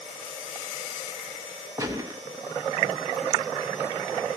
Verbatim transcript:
(no speech)